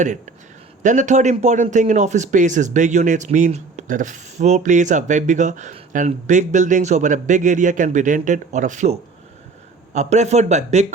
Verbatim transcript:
it. Then the third important thing in office space is big units mean that the floor plates are very bigger, and big buildings over a big area can be rented or a floor are preferred by big